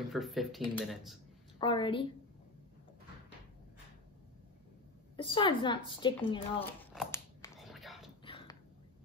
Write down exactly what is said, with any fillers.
for fifteen minutes. Already? This side's not sticking at all.